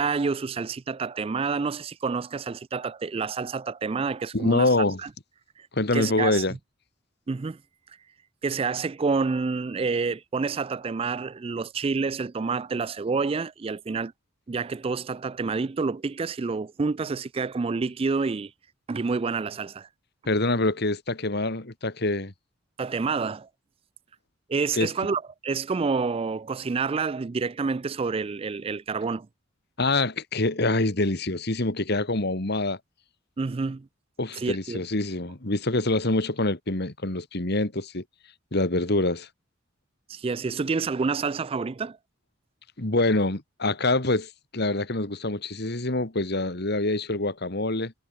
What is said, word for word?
gallo, su salsita tatemada. No sé si conozcas salsita tate, la salsa tatemada, que es como no. una salsa. Cuéntame un poco hace, de ella. Uh-huh, que se hace con, eh, pones a tatemar los chiles, el tomate, la cebolla, y al final, ya que todo está tatemadito, lo picas y lo juntas, así queda como líquido y, y muy buena la salsa. Perdona, pero ¿qué es taquemar? Taque... Tatemada. Es, es, cuando, es como cocinarla directamente sobre el, el, el carbón. Ah, que, ay, es deliciosísimo, que queda como ahumada. Uh-huh. Uf, sí, deliciosísimo. Sí. Visto que se lo hacen mucho con, el pime, con los pimientos y, y las verduras. Sí, así es. ¿Tú tienes alguna salsa favorita? Bueno, acá pues la verdad que nos gusta muchísimo, pues ya le había dicho el guacamole,